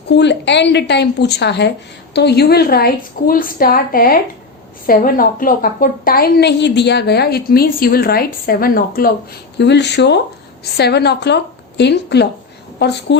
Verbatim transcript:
School and time पूछा है तो you will write school start at seven O clock. आपको टाइम नहीं दिया गया, it means you will write seven O clock. You will show seven O clock in clock. और school